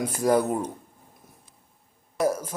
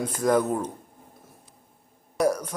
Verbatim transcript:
മനസ്സിലാകുള്ളൂ.